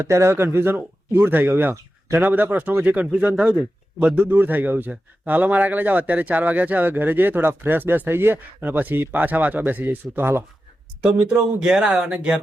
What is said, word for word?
અત્યારે હવે કન્ફ્યુઝન દૂર થઈ ગયું એમ. ઘણા બધા પ્રશ્નોમાં જે કન્ફ્યુઝન થયું હતું બધું દૂર થઈ ગયું છે. હાલો મારા આગળ જાઓ. અત્યારે ચાર વાગ્યા છે. હવે ઘરે જઈએ, થોડા ફ્રેશ બેસ થઈ જઈએ અને પછી પાછા વાંચવા બેસી જઈશું. તો હાલો. તો મિત્રો હું ઘેર આવ્યો અને ઘેર